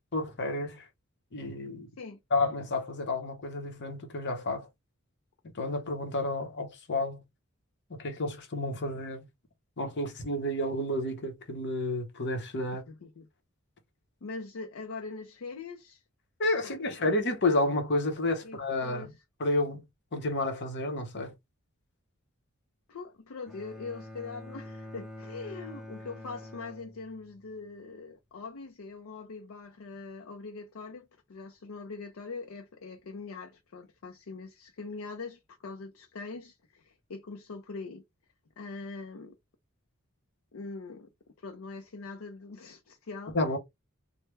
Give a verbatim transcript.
por férias e Sim. estava a pensar fazer alguma coisa diferente do que eu já faço. Então ando a perguntar ao, ao pessoal o que é que eles costumam fazer. Não sei se tinha aí alguma dica que me pudesses dar. Mas eh, agora nas férias? É, assim, nas férias e depois alguma coisa que desse E para, depois. para eu continuar a fazer, não sei. Pô, Pronto, eu, eu se calhar o que eu faço mais em termos de hobbies é um hobby barra obrigatório, porque já se tornou obrigatório, é, é caminhar. Pronto, faço imensas caminhadas por causa dos cães e começou por aí. Ahm, hum, pronto, não é assim nada de especial. Tá bom.